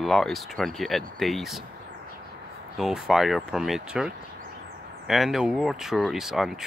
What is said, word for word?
Law is twenty-eight days. No fire permitted. And the water is on